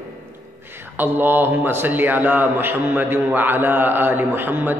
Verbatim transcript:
अल्लाहुम्मा सल्ली अला मुहम्मद व अला आलि मुहम्मद